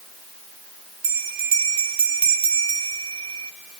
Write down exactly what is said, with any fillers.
(no speech)